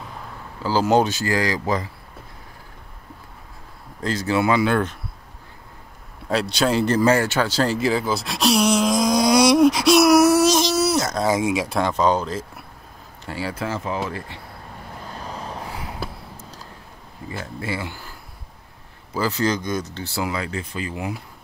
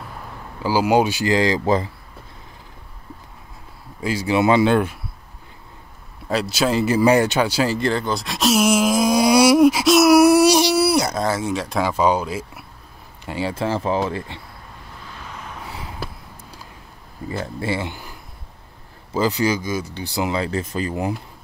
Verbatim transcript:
That little motor she had, boy. They used to get on my nerve. I had to chain, get mad, try to chain, get it. Goes, I ain't got time for all that. I ain't got time for all that. Goddamn. Boy, it feel good to do something like that for your woman.